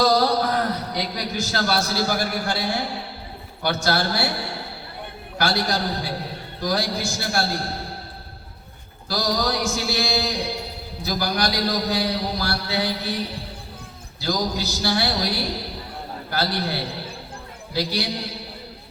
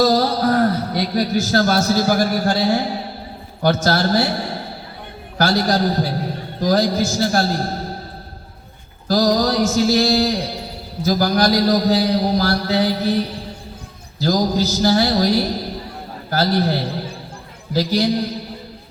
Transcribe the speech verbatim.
तो एक में कृष्ण बांसुरी पकड़ के खड़े हैं और चार में काली का रूप है, तो है कृष्ण काली। तो इसीलिए जो बंगाली लोग हैं वो मानते हैं कि जो कृष्ण है वही काली है, लेकिन